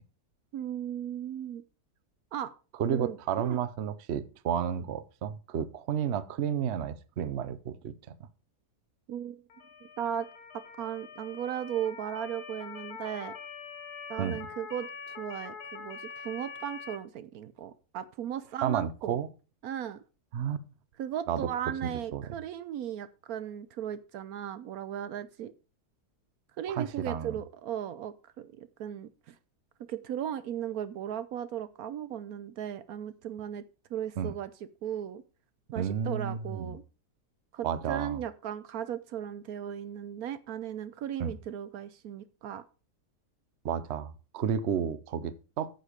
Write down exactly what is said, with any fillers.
음, 아, 그리고 음, 다른 콜라. 맛은 혹시 좋아하는 거 없어? 그 콘이나 크리미한 아이스크림 말고도 있잖아. 음, 나 약간 안 그래도 말하려고 했는데 나는 응. 그거 좋아해. 그 뭐지? 붕어빵처럼 생긴 거. 아, 붕어 파 싸만코. 많고? 응. 아, 그것도 나도 그거 진짜 안에 좋아해. 크림이 약간 들어있잖아. 뭐라고 해야 되지? 크림이 그게 들어, 팥이랑, 어, 어, 그, 약간, 그렇게 들어있는 걸 뭐라고 하더라 까먹었는데, 아무튼 간에 응. 들어있어가지고, 음, 맛있더라고. 겉은 맞아. 약간 과자처럼 되어 있는데, 안에는 크림이 응, 들어가 있으니까, 맞아. 그리고 거기 떡